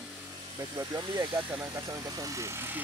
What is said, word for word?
But we are me a gata and Cassandra Sunday.